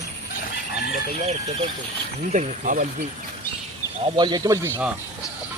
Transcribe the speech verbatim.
Am da tayar ke to. Hindi. Ah, balbi. Ah, ball jete balbi. हाँ.